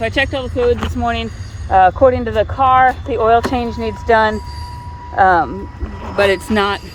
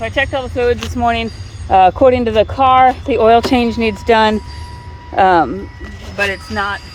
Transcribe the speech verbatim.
I checked all the fluids this morning. Uh, according to the car, the oil change needs done, um, but it's not